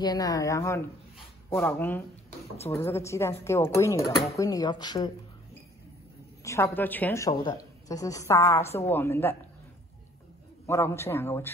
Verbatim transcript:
今天呢，然后我老公煮的这个鸡蛋是给我闺女的，我闺女要吃，差不多全熟的。这是沙是我们的，我老公吃两个，我吃。